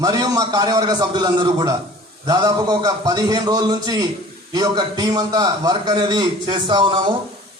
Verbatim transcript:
మరియు మా కార్యవర్గ సభ్యులందరూ కూడా దాదాపుగా ఒక పదిహేను రోజుల నుంచి ఈ యొక్క టీం అంతా వర్క్ అనేది చేస్తూ ఉన్నాము.